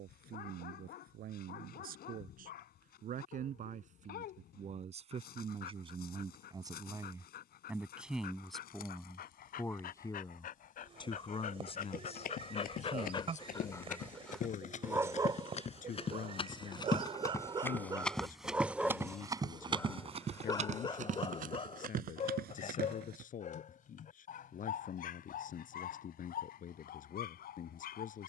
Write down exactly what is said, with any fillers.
Fiend with flame, the scorch. Reckoned by feet, it was fifty measures in length as it lay, and a king was born, hoary hero, to Hron's nest. And a king was born, hoary hero, to Hron's nest. And the rocks carrying each of them savage to sever the soul of each. Life from body, since lusty banquet waited his will, in his grisly